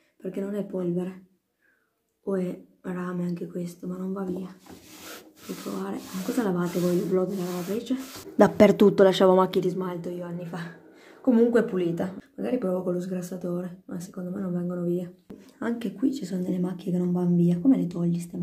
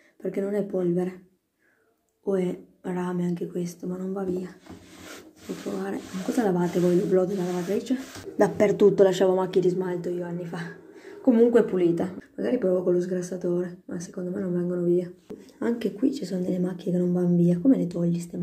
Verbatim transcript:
perché non è polvere, o è rame anche questo, ma non va via. Devo provare. Ma cosa lavate voi? Il blog della lavatrice? Dappertutto lasciavo macchie di smalto io anni fa. Comunque è pulita. Magari provo con lo sgrassatore, ma secondo me non vengono via. Anche qui ci sono delle macchie che non vanno via. Come le togli ste macchie?